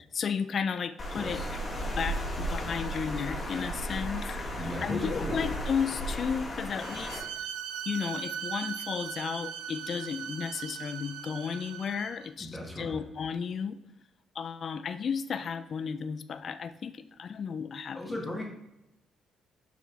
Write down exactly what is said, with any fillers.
So you kind of like put it back behind your neck in a sense. I do like those too, because at least, you know, if one falls out, it doesn't necessarily go anywhere. It's That's right. still on you. Um, I used to have one of those, but I, I think, I don't know what Those are happened. great.